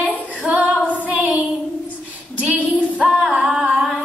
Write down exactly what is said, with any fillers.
Cool things define